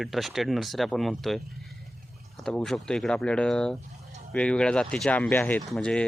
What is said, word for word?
Trusted nursery आपण म्हणतोय. आता बघू शकतो इकडे आपल्याकडं वेगवेगळ्या जातीचे आंबे आहेत. म्हणजे